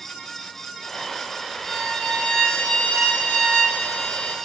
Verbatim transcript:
(no speech)